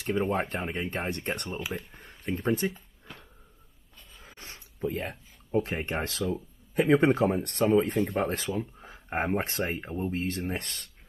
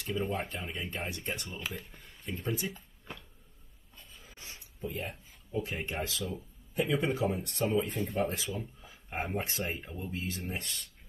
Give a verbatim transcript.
give it a wipe down again, guys. It gets a little bit fingerprinty. But yeah, okay guys, so hit me up in the comments, tell me what you think about this one. Um, like I say, I will be using this